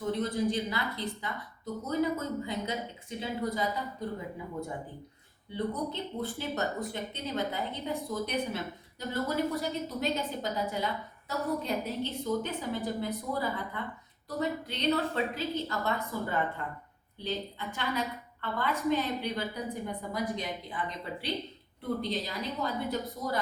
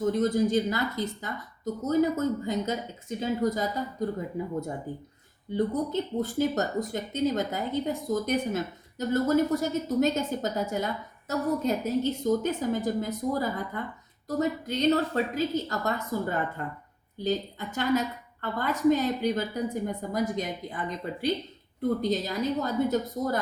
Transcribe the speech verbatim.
चोरी हो जंजीर ना खींचता तो कोई ना कोई भयंकर एक्सीडेंट हो जाता, दुर्घटना हो जाती। लोगों के पूछने पर उस व्यक्ति ने बताया कि वह सोते समय, जब लोगों ने पूछा कि तुम्हें कैसे पता चला, तब वो कहते हैं कि सोते समय जब मैं सो रहा था तो मैं ट्रेन और पटरी की आवाज़ सुन रहा था, ले अचानक आवाज़ में आए परिवर्तन से मैं समझ गया कि आगे पटरी टूटी है। यानी वो आदमी जब सो रहा